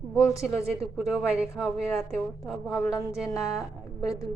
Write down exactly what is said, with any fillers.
বলছিল যে দুপুরেও বাইরে খাওয়াবে, রাতেও। তো ভাবলাম যে না, একবারে দুই